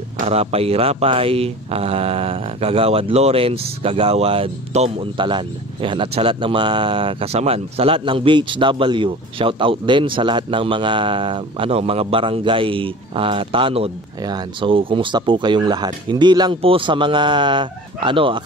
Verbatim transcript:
Rapay-Rapay, uh, Kagawad Lawrence, Kagawad Tom Untalan. Ayan, at sa lahat ng mga kasamaan, sa lahat ng B H W, shout out din sa lahat ng mga ano, mga barangay uh, tanod. Ayan, so kumusta po kayong lahat? Hindi lang po sa mga ano